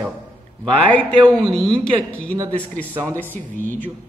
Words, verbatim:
Vai ter um link aqui na descrição desse vídeo.